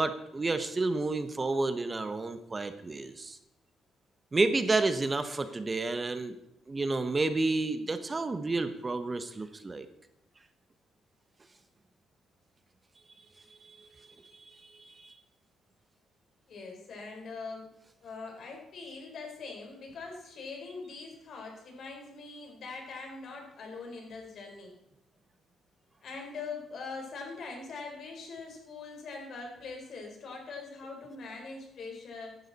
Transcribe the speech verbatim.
but we are still moving forward in our own quiet ways. Maybe that is enough for today, and, and you know, maybe that's how real progress looks like. Yes, and uh, uh, I feel the same because sharing these thoughts reminds me that I am not alone in this journey. And uh, uh, sometimes I wish uh, schools and workplaces taught us how to manage pressure